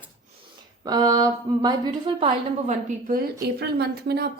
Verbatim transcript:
my beautiful pile number one people, April month में ना आपको